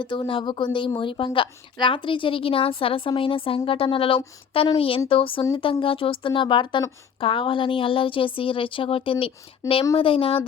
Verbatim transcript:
నవ్వుకుంది మురిపంగ. రాత్రి జరిగిన సరసమైన సంఘటనలలో తనను ఎంతో సున్నితంగా చూస్తున్న భర్తను కావాలని అల్లరి చేసి రెచ్చగొట్టింది. నెమ్మదైన